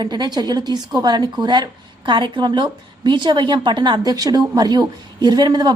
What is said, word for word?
వెంటనే చర్యలు తీసుకోవాలని కోరారు. కార్యక్రమంలో బీజేవైఎం పట్టణ అధ్యక్షుడు మరియు ఇరవై ఎనిమిదవ